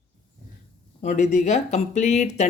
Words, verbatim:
ನೋಡಿ ಇದೀಗ ಕಂಪ್ಲೀಟ್